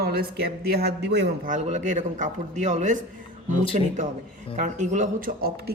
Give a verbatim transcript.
always cap দিয়ে হাত দিব এবং ভালগুলোকে এরকম কাপড় দিয়ে অলওয়েজ মুছে নিতে হবে, কারণ এগুলো হচ্ছে অপটিক